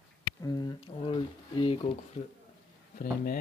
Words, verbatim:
और एक फ्रेम है।